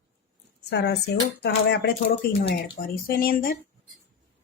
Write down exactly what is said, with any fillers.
સરસ એવું. તો હવે આપણે થોડોક ઈનો એડ કરીશું એની અંદર.